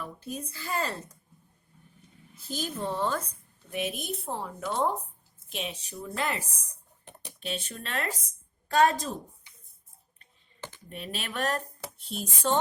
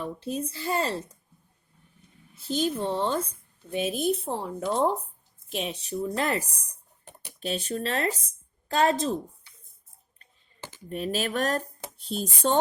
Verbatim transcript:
about his health. He was very fond of cashew nuts. Cashew nuts, kaju. Whenever he saw